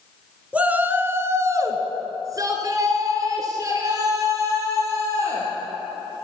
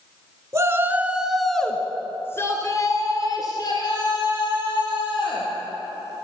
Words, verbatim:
Woo! Sophie Sugar!